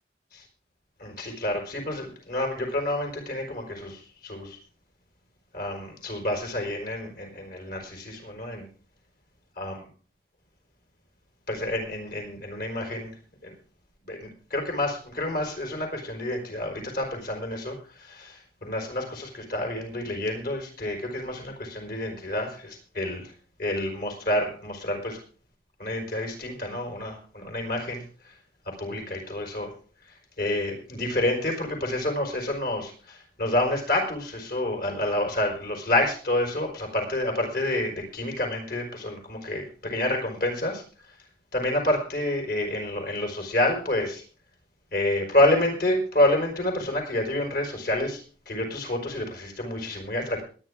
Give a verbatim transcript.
Mm, sí, claro. Sí, pues no, yo creo nuevamente tiene como que sus, sus, am, sus bases ahí en, el en- en el narcisismo, ¿no? En, am, pues en, en- en- en una imagen, en- en- creo que más, creo que más es una cuestión de identidad. Ahorita estaba pensando en eso, unas, unas cosas que estaba viendo y leyendo, este, creo que es más una cuestión de identidad, es el, el mostrar, mostrar pues una identidad distinta, ¿no? Una, una, una imagen a pública y todo eso eh, diferente, porque pues eso nos, eso nos, nos da un estatus, eso, a, a la- o sea, los likes, todo eso, pues aparte de, aparte de, de químicamente, pues son como que pequeñas recompensas. También aparte eh, en, lo, en lo social, pues eh, probablemente, probablemente una persona que ya te vio en redes sociales, que vio tus fotos y le pareciste muchísimo, muy atractivo